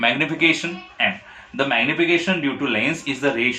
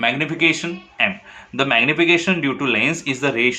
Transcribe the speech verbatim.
magnification M. The magnification due to lens is the ratio